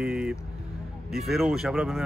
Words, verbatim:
di ferocia proprio